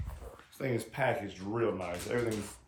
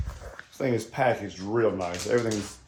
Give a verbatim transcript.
This thing is packaged real nice. Everything's